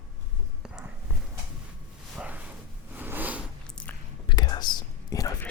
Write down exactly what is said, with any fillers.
Because, you know, if you're